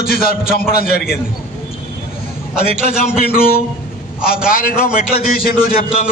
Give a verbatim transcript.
వచ్చి చంపడం జరిగింది. అది ఎట్లా చంపిండ్రు, ఆ కార్యక్రమం ఎట్లా చేసిండ్రు చెప్తాను.